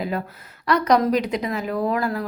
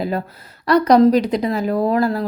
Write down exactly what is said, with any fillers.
ല്ലോ ആ കമ്പി എടുത്തിട്ട് നല്ലോണം